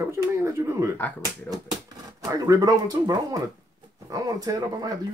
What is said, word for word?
What you mean that you do it? I can rip it open. I can rip it open too, but I don't want to. I don't want to tear it up. I might have to use